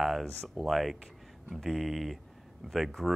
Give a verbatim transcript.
as like the the group